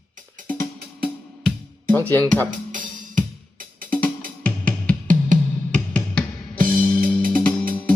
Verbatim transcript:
ฟังเสียงครับ